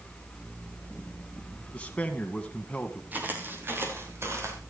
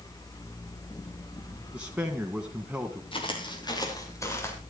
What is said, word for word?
The Spaniard was compelled to